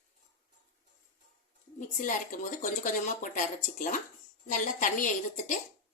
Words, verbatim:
மிக்சியில் அரைக்கும் போது கொஞ்சம் கொஞ்சமாக போட்டு அரைச்சிக்கலாம். நல்லா தண்ணியை இருத்துட்டு